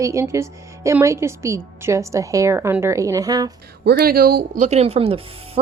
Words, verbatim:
eight inches. It might just be just a hair under eight and a half. We're gonna go look at him from the front.